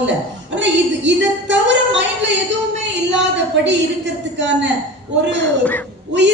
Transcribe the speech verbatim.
ஆனா இது இதை தவிர மைண்ட்ல எதுவுமே இல்லாதபடி இருக்கிறதுக்கான ஒரு உயிர்